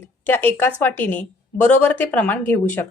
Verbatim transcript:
त्या एकाच वाटीने बरोबर ते प्रमाण घेऊ शकता।